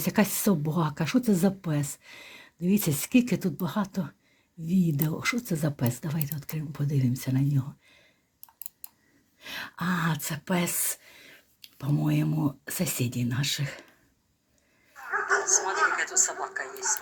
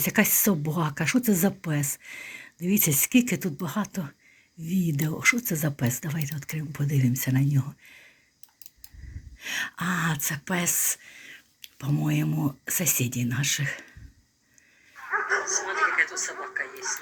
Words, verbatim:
Якась собака, що це за пес? Дивіться, скільки тут багато відео. Що це за пес? Давайте відкриємо, подивимося на нього. А, це пес, по-моєму, сусідів наших. Смотри, яка тут собака є.